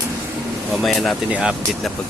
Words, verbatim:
Mamaya natin i-update na pag